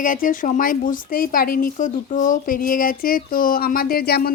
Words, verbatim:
গেছে সময় বুঝতেই পারিনি কো দুটো পেরিয়ে গেছে। তো আমাদের যেমন